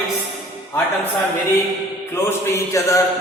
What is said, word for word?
atoms are very close to each other.